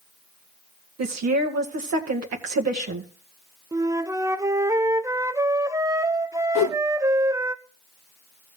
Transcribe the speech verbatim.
This year was the second exhibition.